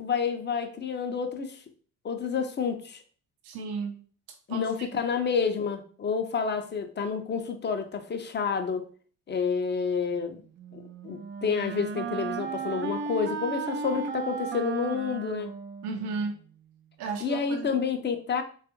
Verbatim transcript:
vai, vai criando outros, outros assuntos. Sim. E Pode não ser. ficar na mesma. Ou falar se tá num consultório, tá fechado, é, tem, às vezes tem televisão passando alguma coisa, conversar sobre o que tá acontecendo no mundo, né? Uhum. Eu acho que E uma aí coisa. também tentar